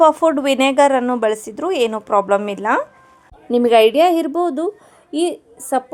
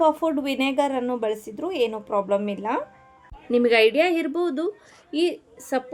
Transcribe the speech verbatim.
Food ವಿನೆಗರನ್ನು ಬಳಸಿದರೂ ಏನೂ problem ಇಲ್ಲ. ನಿಮಗೆ ಐಡಿಯಾ ಇರ್ಬೋದು, ಈ ಸಪೋಸ್